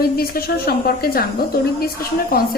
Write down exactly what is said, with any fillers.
তড়িৎ বিশ্লেষণ সম্পর্কে জানবো। তড়িৎ বিশ্লেষণের কনসেপ্ট